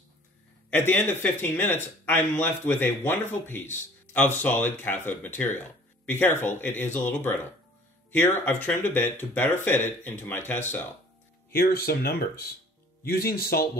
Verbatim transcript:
At the end of fifteen minutes, I'm left with a wonderful piece of solid cathode material. Be careful, it is a little brittle. Here, I've trimmed a bit to better fit it into my test cell. Here are some numbers. Using salt